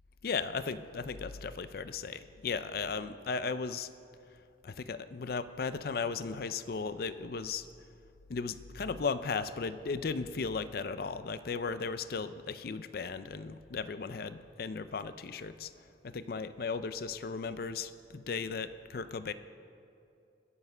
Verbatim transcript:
Yeah, I think I think that's definitely fair to say. Yeah, I, um, I, I was, I think I, when I, by the time I was in high school, it, it was it was kind of long past, but it, it didn't feel like that at all. Like they were they were still a huge band, and everyone had and Nirvana T-shirts. I think my my older sister remembers the day that Kurt Cobain